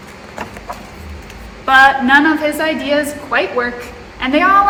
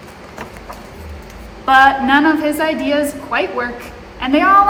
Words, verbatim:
But none of his ideas quite work, and they all